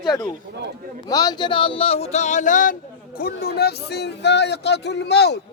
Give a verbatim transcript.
Maal jedha Allahu ta'aalaan kullu nafsin dhaa'iqatul mawt.